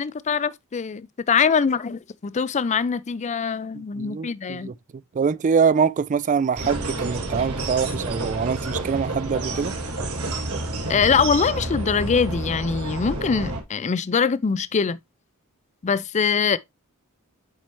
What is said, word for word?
انت تعرف ت- تتعامل مع وتوصل معاه النتيجة بالظبط مفيدة يعني. بالظبط. طب انت ايه موقف مثلا مع حد كان التعامل بتاعه وحش او عملت مشكلة مع حد قبل كده؟ آه لا والله مش للدرجة دي يعني، ممكن يعني مش درجة مشكلة، بس آه